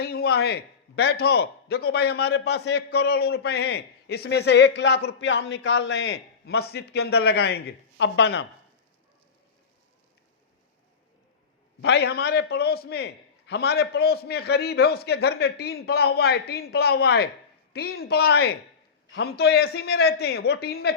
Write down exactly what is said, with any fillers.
नहीं हुआ है। बैठो, देखो भाई हमारे पास एक करोड़ रुपए हैं, इसमें से एक लाख रुपया हम निकाल रहे हैं, मस्जिद के अंदर लगाएंगे। अब्बा नाम भाई हमारे पड़ोस में हमारे पड़ोस में गरीब है, उसके घर में टीन पड़ा हुआ है टीन पड़ा हुआ है टीन पड़ा है हम तो एसी में रहते हैं, वो टीन में